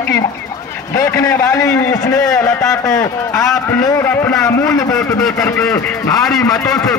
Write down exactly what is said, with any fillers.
देखने वाली स्नेहलता को आप लोग अपना मूल्य वोट दे करके भारी मतों से